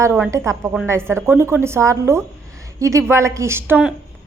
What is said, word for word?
అంటే తప్పకుండా ఇస్తాడు. కొన్ని కొన్నిసార్లు ఇది వాళ్ళకి ఇష్టం